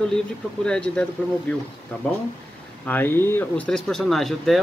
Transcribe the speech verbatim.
O livro procura a ideia do Playmobil, tá bom? Aí os três personagens, o Del